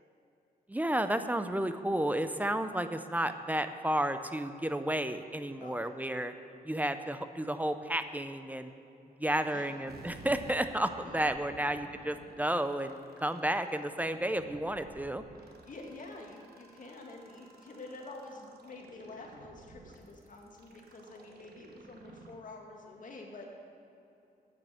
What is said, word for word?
Yeah, that sounds really cool. It sounds like it's not that far to get away anymore, where you had to ho do the whole packing and gathering and all of that, where now you could just go and come back in the same day if you wanted to. Yeah, yeah, you you can, and you can and it always made me laugh, those trips to Wisconsin, because, I mean, maybe it was only four hours away, but